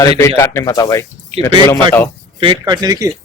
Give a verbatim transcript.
अरे पेट काटने मत आओ भाई, पेट मत आओ, पेट काटने देखिए।